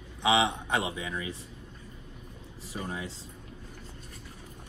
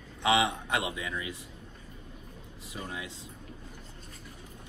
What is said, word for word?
Uh, I love the Henrys. So nice.